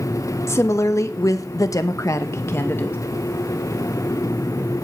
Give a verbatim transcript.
Similarly with the Democratic candidate.